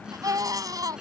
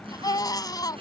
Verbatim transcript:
(no speech)